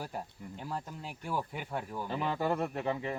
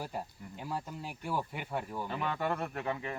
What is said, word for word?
હતા એમાં તમને કેવો ફેરફાર જોવા મળ્યો? એમાં તરત જ કારણ કે